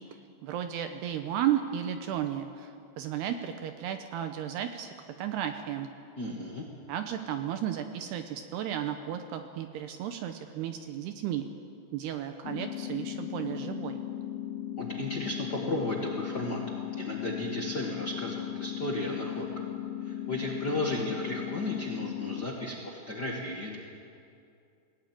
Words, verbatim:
вроде Day One или Johnny, позволяет прикреплять аудиозаписи к фотографиям. Также там можно записывать истории о находках и переслушивать их вместе с детьми, делая коллекцию еще более живой. Вот интересно попробовать такой формат. Иногда дети сами рассказывают истории о находках. В этих приложениях легко найти нужную запись по фотографии или